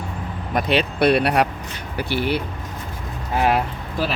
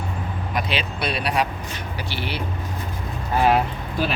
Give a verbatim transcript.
มาเทสปืนนะครับเมื่อกี้อ่าตัวไหน